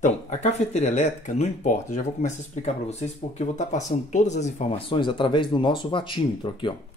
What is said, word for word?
Então, a cafeteira elétrica não importa, já vou começar a explicar para vocês porque eu vou estar passando todas as informações através do nosso watímetro aqui, ó.